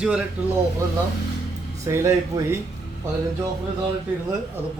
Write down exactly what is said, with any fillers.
ഇതുവരെയായിട്ടുള്ള ഓഫറെല്ലാം സെയിലായി പോയി. പതിനഞ്ച് ഓഫർ ഇതാണ് ഇട്ടിരുന്നത്. അത്